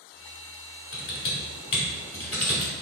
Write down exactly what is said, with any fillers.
(no speech)